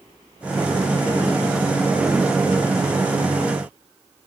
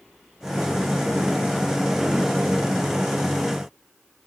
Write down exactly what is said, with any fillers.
(no speech)